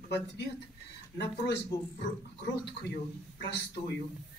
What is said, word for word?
В ответ на просьбу кроткую, простую,